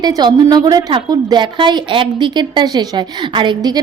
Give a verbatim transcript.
চন্দননগরের ঠাকুর দেখাই একদিকেরটা শেষ হয়, আর একদিকে